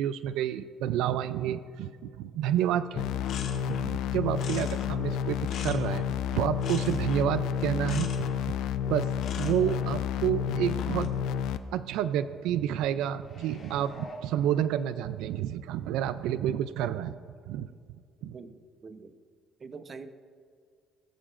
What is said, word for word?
उसमें कई बदलाव आएंगे। धन्यवाद क्या, जब आपके लिए अगर सामने से कोई कुछ कर रहा है तो आपको उसे धन्यवाद कहना है। बस वो आपको एक बहुत अच्छा व्यक्ति दिखाएगा कि आप संबोधन करना जानते हैं किसी का, अगर आपके लिए कोई कुछ कर रहा है। एकदम सही।